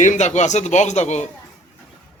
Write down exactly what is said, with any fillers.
Team दाखव, असंच box दाखव.